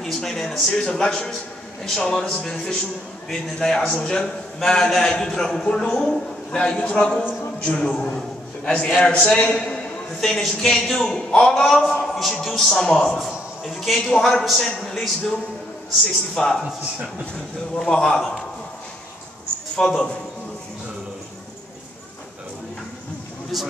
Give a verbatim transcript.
He explained that in a series of lectures. Inshallah, this is beneficial. Bi'idhnillahi azza wa jal. Ma la yudraku kulluhu, la yutraku julluhu. As the Arabs say, the thing that you can't do all of, you should do some of. If you can't do one hundred percent, then at least do sixty-five. Wallahu a'lam. Tafadhal.